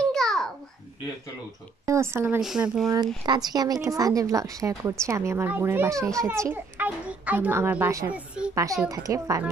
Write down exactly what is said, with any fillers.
আসসালামু আলাইকুম এভরিওয়ান। আজকে আমি একটা সানডে ব্লগ শেয়ার করছি। আমি আমার বোনের বাসায় এসেছি। আমার বাসার পাশেই থাকে ফার্ম।